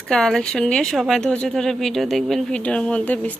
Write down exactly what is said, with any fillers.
Collection নিয়ে সবাই ধৈর্য ধরে ভিডিও দেখবেন। ভিডিওর মধ্যে